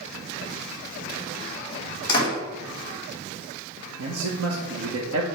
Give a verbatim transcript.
Nel Silmas, il dettaglio